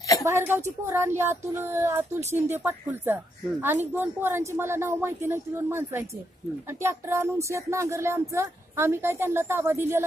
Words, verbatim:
बाहेरगावची पोरं आणली अतुल अतुल शिंदे पाटकुलचा आणि दोन पोरांची मला नाव माहिती नाही, दोन माणसांचे. आणि ट्रॅक्टर आणून शेत नांगरले आमचं, आम्ही काय त्यांना ताबा दिलेला